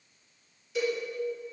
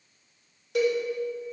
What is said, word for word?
(no speech)